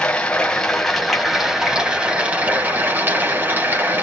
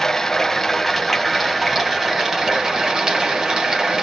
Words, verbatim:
(no speech)